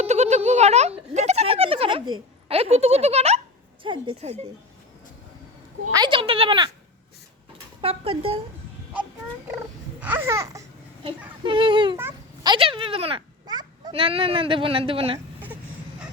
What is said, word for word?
কুতু কুতু করো কুতু করো আরে কুতু কুতু করো ছাড় দে ছাড় দে আই চলতে যাব না পাপ কর দে আই চলতে যাব না না না না দেব না দেব না